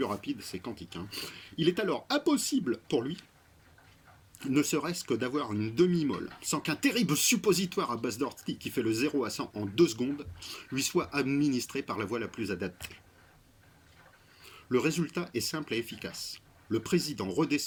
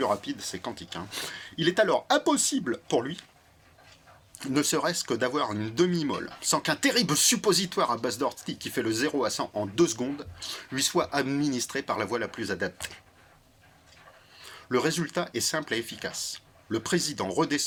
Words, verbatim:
rapide, c'est quantique. Hein. Il est alors impossible pour lui, ne serait-ce que d'avoir une demi-molle, sans qu'un terrible suppositoire à base d'ortie qui fait le zéro à cent en deux secondes lui soit administré par la voie la plus adaptée. Le résultat est simple et efficace. Le président redescend